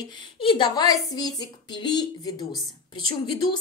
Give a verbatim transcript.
И давай, Светик, пили видосы. Причем видосы